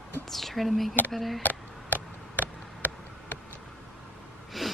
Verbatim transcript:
Let's try to make it better.